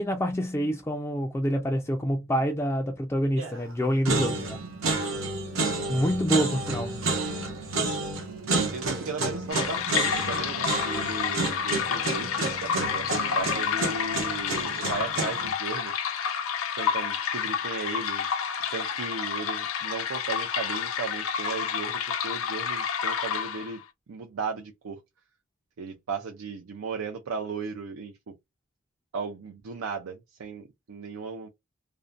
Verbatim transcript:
E na parte seis, como, quando ele apareceu como pai da, da protagonista, né? Jolene do jogo, né? Muito boa, por sinal. Tentam descobrir quem é ele, tanto que eles não conseguem saber inicialmente quem é o Journey, porque o Journey tem o cabelo dele mudado de cor. Ele passa de, de moreno pra loiro, em, tipo, ao, do nada, sem nenhuma